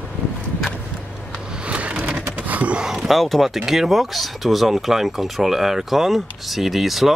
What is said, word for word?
Automatic gearbox, two zone climate control aircon, C D slot.